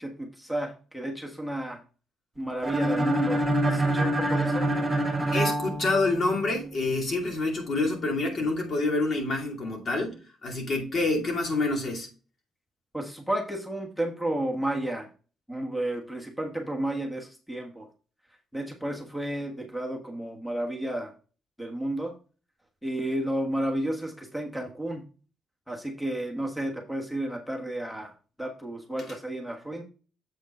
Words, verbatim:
Chetney Touza, que de hecho es una maravilla del mundo. ¿Has escuchado un poco de eso? He escuchado el nombre, eh, siempre se me ha hecho curioso, pero mira que nunca he podido ver una imagen como tal, así que ¿qué, qué más o menos es? Pues se supone que es un templo maya, un- el principal templo maya de esos tiempos. De hecho, por eso fue declarado como maravilla del mundo. Y lo maravilloso es que está en Cancún. Así que, no sé, te puedes ir en la tarde a dar tus vueltas ahí en la ruin.